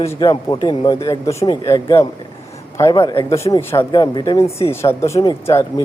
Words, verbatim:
চল্লিশ গ্রাম, প্রোটিন নয় এক দশমিক এক গ্রাম, ফাইবার এক দশমিক সাত গ্রাম, ভিটামিন সি সাত দশমিক চার মিলি